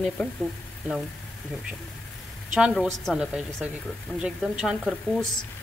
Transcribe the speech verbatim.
ने पण तूप लावून घेऊ शकतो. छान रोस्ट झालं पाहिजे सगळीकडून, म्हणजे एकदम छान खरपूस